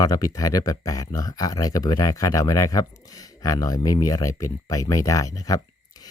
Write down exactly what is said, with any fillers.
เราปิดท้ายด้วยแปดแปดเนาะอะไรก็เป็นไปได้คาดเดาไม่ได้ครับฮานอยไม่มีอะไรเป็นไปไม่ได้นะครับ